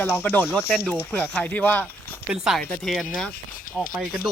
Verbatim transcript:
ลองกระโดดโลดเต้นดูเผื่อใครที่ว่าเป็นสายเอนเตอร์เทนนะออกไปกระโดด